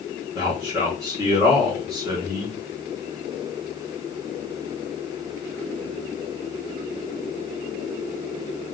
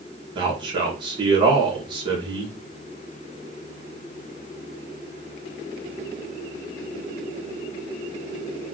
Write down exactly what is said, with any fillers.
Thou shalt see it all, said he.